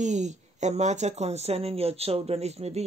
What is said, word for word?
be a matter concerning your children. It may be